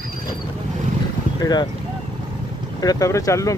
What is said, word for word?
এটা এটা তারপরে চাললুম